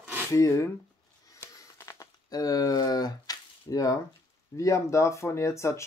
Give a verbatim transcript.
fehlen. Äh, ja, wir haben davon jetzt